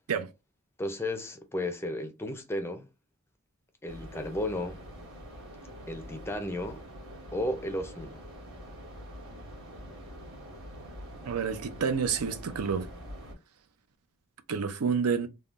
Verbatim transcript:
Ya. Entonces puede ser el tungsteno, el bicarbono, el titanio o el osmio. A ver, el titanio sí he visto que lo, que lo funden.